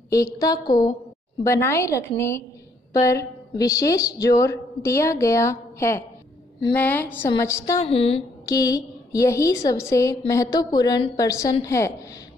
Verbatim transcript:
एकता को बनाए रखने पर विशेष जोर दिया गया है। मैं समझता हूँ कि यही सबसे महत्वपूर्ण प्रश्न है